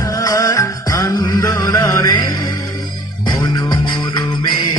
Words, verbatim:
আন্দোলনে